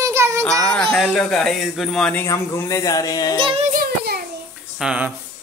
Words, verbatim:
हाँ hello guys, good morning. हम घूमने जा रहे हैं। हाँ